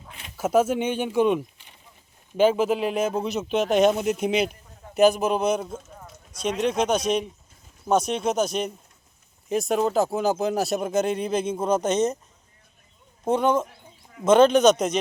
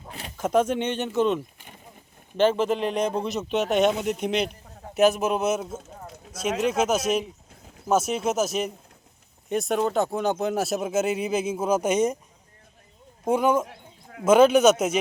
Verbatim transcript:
खताचं नियोजन करून बॅग बदललेले आहे बघू शकतो. आता ह्यामध्ये थिमेट, त्याचबरोबर सेंद्रिय खत असेल, मासे खत असेल, हे सर्व टाकून आपण अशा प्रकारे रिबॅगिंग करून आता हे पूर्ण भरडलं जातं. जे